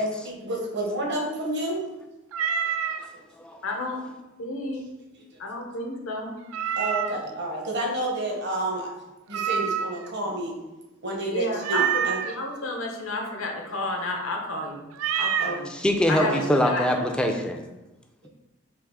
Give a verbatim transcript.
And she was was one of them from you? I don't see. I don't think so. Oh, okay, all right. Because I know that um you said you was gonna call me one day Yeah, next week. I, was, And, I was gonna let you know. I forgot to call, and I, I'll call you. I'll call you. She can I help you haven't fill out the forgot. application.